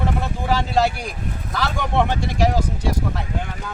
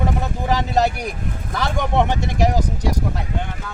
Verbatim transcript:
దూరాన్ని లాగి నాలుగో బహుమతిని కైవసం చేసుకున్నాయి.